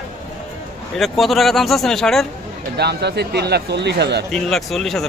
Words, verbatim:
এটা কত টাকা দাম চাচ্ছেন শাড়ির? দাম চাচ্ছে তিন লাখ চল্লিশ হাজার। তিন লাখ চল্লিশ হাজার